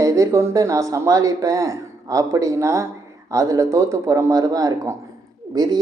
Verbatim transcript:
எதிர்கொண்டு நான் சமாளிப்பேன் அப்படின்னா அதில் தோற்று போகிற மாதிரி தான் இருக்கும். விதி